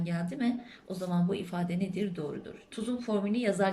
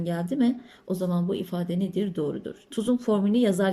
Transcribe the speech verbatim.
geldi mi? O zaman bu ifade nedir? Doğrudur. Tuzun formülünü yazar